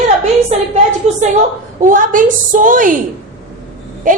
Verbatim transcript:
A bênção, ele pede que o Senhor o abençoe.